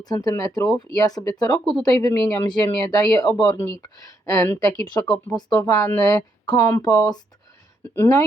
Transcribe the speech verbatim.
centymetrów. Ja sobie co roku tutaj wymieniam ziemię, daję obornik taki przekompostowany, kompost. No